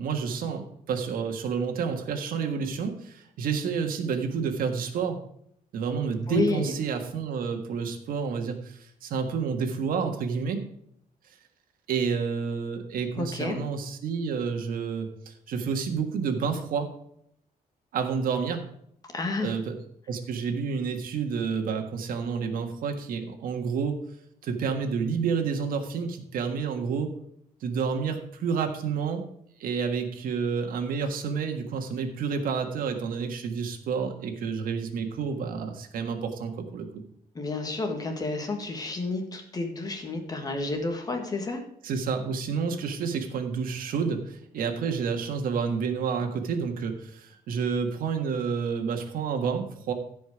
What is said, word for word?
Moi, je sens, pas sur, sur le long terme, en tout cas, je sens l'évolution. J'essaie aussi, bah, du coup, de faire du sport, de vraiment me Oui, dépenser à fond euh, pour le sport, on va dire. C'est un peu mon défouloir, entre guillemets. Et, euh, et OK. concernant aussi, euh, je, je fais aussi beaucoup de bains froids avant de dormir. Ah! Heu, p parce que j'ai lu une étude, heu, bah, concernant les bains froids qui, en gros, te permet de libérer des endorphines qui te permet, en gros, de dormir plus rapidement et avec, heu, un meilleur sommeil, du coup, un sommeil plus réparateur étant donné que je fais du sport et que je révise mes cours, bah, c'est quand même important, quoi, pour le coup. Bien sûr, donc intéressant, tu finis toutes tes douches limite par un jet d'eau froide, c'est ça? C'est ça, ou sinon ce que je fais, c'est que je prends une douche chaude et après j'ai la chance d'avoir une baignoire à côté donc heu, je prends une, heu, bah, je prends un bain froid